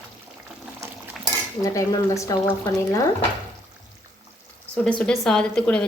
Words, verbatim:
இந்த டைம் நம்ம stove off பண்ணிடலாம். சுட சுட சாதத்து கூட